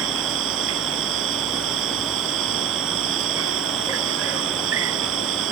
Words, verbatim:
(no speech)